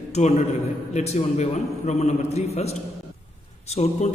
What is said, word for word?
two hundred இருக்கு. Let's see one by one. Roman number three first. So output